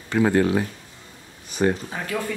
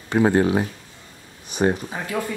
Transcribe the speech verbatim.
Prima dele, né? Certo. Aqui eu fiz